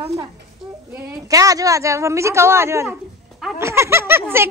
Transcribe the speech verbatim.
क्या आ जाओ आ जाओ मम्मी जी कहो आ जाओ।